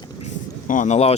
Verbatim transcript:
О, на лавочці